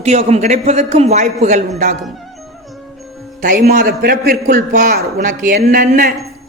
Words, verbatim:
உத்தியோகம் கிடைப்பதற்கும் வாய்ப்புகள் உண்டாகும். தை மாத பிறப்பிற்குள் பார் உனக்கு என்னென்ன